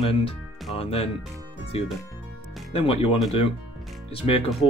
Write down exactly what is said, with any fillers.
end, and then the other. Then what you want to do is make a hole